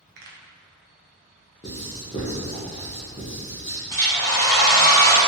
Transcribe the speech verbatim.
(no speech)